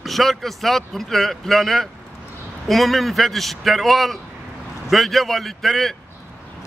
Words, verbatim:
Şark ıslahat planı, umumi müfettişlikler, OAL bölge valilikleri